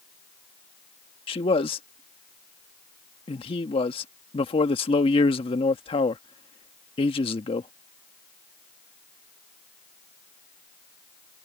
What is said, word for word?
She was, and he was, before the slow years of the North Tower, ages ago.